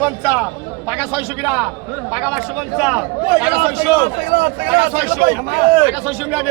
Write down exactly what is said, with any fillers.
পঞ্চাশ টাকা ছয়শো কিরা টাকা পাঁচশো পঞ্চাশ টাকা ছয়শো টাকা ছয়শো টাকা ছয়শো